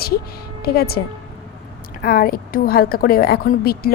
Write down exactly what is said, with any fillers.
দিচ্ছি, ঠিক আছে। আর একটু হালকা করে এখন বিট